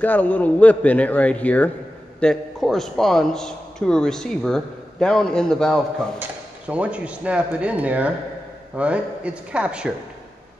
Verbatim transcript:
got a little lip in it right here that corresponds to a receiver down in the valve cover. So once you snap it in there, all right, it's captured.